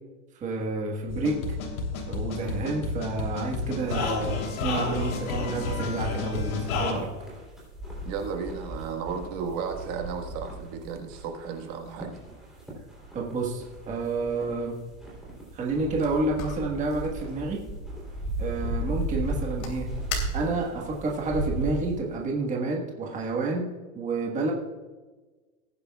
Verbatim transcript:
في في بريك وزهقان فعايز كده نلعب لسه كده لعبة سريعة كده ونتفرج. يلا بينا، انا أنا برضه قاعد زهقان أوي الصراحه في البيت، يعني الصبح مش بعمل حاجه. طب بص آه خليني كده اقول لك مثلا لعبة جت في دماغي. آه ممكن مثلا ايه، انا افكر في حاجة في دماغي تبقى بين جماد وحيوان وبلد